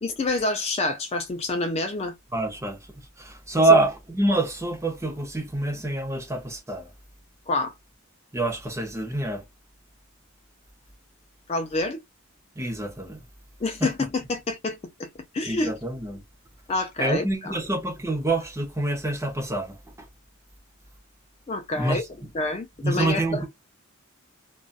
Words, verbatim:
E se tiveres olhos fechados, faz-te impressão na mesma? Faz, faz, faz. Só Só. há uma sopa que eu consigo comer sem ela estar passada. Qual? Eu acho que consegues adivinhar. Caldo verde? Exatamente. Exatamente. Ok. É a única então. sopa que eu gosto de comer sem estar passada. Ok, Mas, ok. mas Também também tem esta, um.